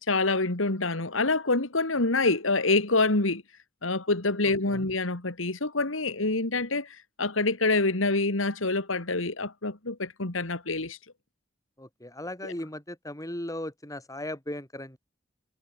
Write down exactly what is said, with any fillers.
చాలా వింటుంటాను. అలా కొన్ని కొన్ని ఉన్నాయి. ఆహ్, ఏకాన్వి ఆహ్, 'పొద్దబ్లేము' ఓకే. అని అనొకటి. సో, కొన్ని ఏంటంటే అక్కడిక్కడ విన్నవి, నా చెవిలో పడ్డవి అప్పుడప్పుడు పెట్టుకుంటాను నా ప్లే లిస్ట్‌లో. ఓకే. అలాగా ఈ యాహ్! మధ్య తమిళ్‌లో వచ్చిన 'సాయ అభ్యంకర్' అని